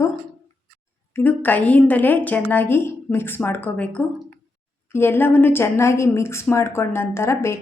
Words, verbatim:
ಇದು ಕೈಯಿಂದಲೇ ಚೆನ್ನಾಗಿ ಮಿಕ್ಸ್ ಮಾಡ್ಕೋಬೇಕು. ಎಲ್ಲವನ್ನು ಚೆನ್ನಾಗಿ ಮಿಕ್ಸ್ ಮಾಡ್ಕೊಂಡ ನಂತರ ಬೇಕು